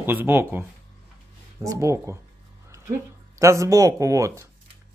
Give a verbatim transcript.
Збоку. Збоку. Тут? Та збоку, от.